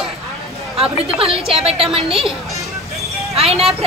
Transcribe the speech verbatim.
అభివృద్ధి పనులు చేపట్టామండి. ఆయన